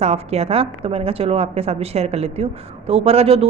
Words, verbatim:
साफ़ किया था, तो मैंने कहा चलो आपके साथ भी शेयर कर लेती हूँ। तो ऊपर का जो